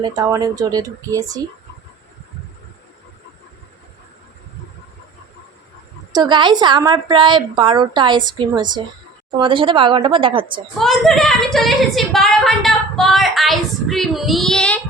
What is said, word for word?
তাও অনেক জোরে ঢুকিয়েছি। তো গাইস আমার প্রায় বারোটা আইসক্রিম হয়েছে, তোমাদের সাথে বারো ঘন্টা পর দেখাচ্ছে। বন্ধুরা আমি চলে এসেছি বারো ঘন্টা পর আইসক্রিম নিয়ে।